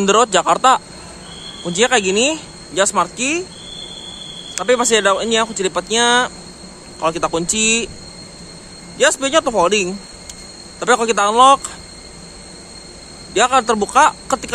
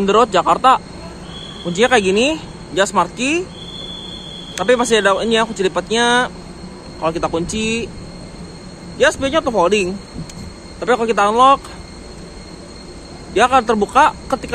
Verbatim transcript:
On the road Jakarta. Kuncinya kayak gini, dia smart key. Tapi masih ada ini ya, kunci lipatnya. Kalau kita kunci, dia sebenarnya auto folding. Tapi kalau kita unlock, dia akan terbuka ketika